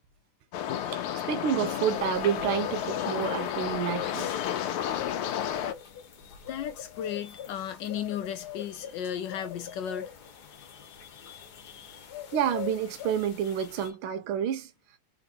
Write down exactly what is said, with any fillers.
Speaking of food, I've been trying to cook more Afghan nights. That's great. Uh, any new recipes uh, you have discovered? Yeah, I've been experimenting with some Thai curries.